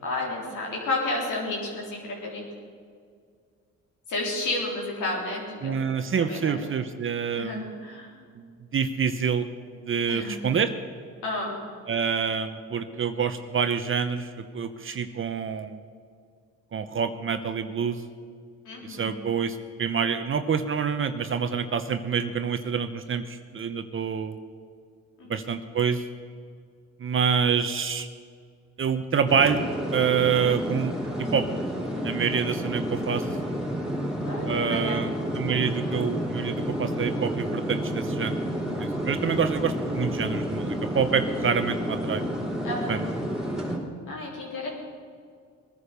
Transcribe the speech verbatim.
Olha só. E qual que é o seu ritmo, assim, preferido? Seu estilo musical, né, digamos. Ah, sim, eu percebo, eu percebo, eu percebo. Ah, difícil de responder, Hã. ah, porque eu gosto de vários géneros. Eu, eu cresci com, com rock, metal e blues. Isso é o que eu Uhum. ouço primário. Não é o que ouço primariamente, mas está uma cena que está sempre, mesmo que eu não ouça durante uns tempos, ainda estou bastante Uhum. coisa. Mas eu trabalho ah, com hip hop. A maioria da cena que eu faço, ah, a maioria do que eu, a maioria do que eu faço é hip hop e vertentes desse género. Por isso. Mas eu também gosto, eu gosto de muitos géneros de música. Pop é que raramente me atrai. Aham. Depende. Ai, que intere